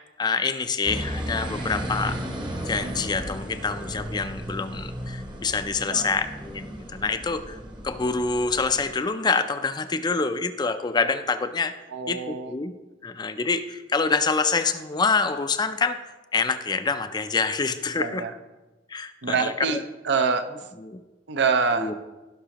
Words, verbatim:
Eee, ini sih, ada beberapa janji atau mungkin tanggung jawab yang belum bisa diselesaiin gitu. Nah itu keburu selesai dulu nggak atau udah mati dulu? Itu aku kadang takutnya itu Oh. sih. Heeh, jadi kalau udah selesai semua urusan kan enak ya, udah mati aja gitu. Iya iya. Heeh, Berarti, kalau eee, mhm, nggak iya.